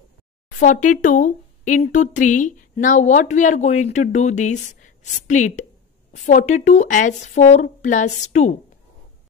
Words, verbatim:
forty-two into three. Now what we are going to do this split forty-two as four plus two.